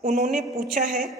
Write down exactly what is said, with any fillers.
उन्होंने पूछा है